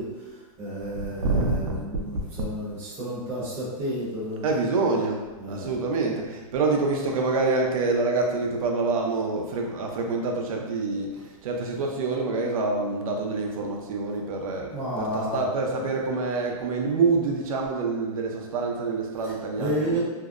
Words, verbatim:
eh, sono, sono tanto attento. Eh, bisogna, assolutamente. Però dico, visto che magari anche la ragazza di cui parlavamo fre- ha frequentato certi, certe situazioni, magari ha dato delle informazioni per, per, tastare, per sapere com'è, com'è il mood, diciamo, del, delle sostanze nelle strade italiane. Eh,